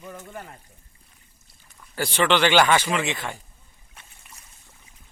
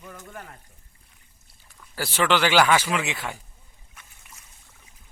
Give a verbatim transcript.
বড়গুলা না তো, ছোট যেগুলা হাঁস মুরগি খায়।